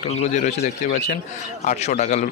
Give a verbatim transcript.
পটলগুলো যে রয়েছে দেখতে পাচ্ছেন আটশো টাকা